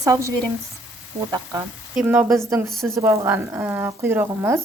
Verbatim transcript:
салып жібереміз одаққа. Мынау біздің сүзіп алған құйрығымыз.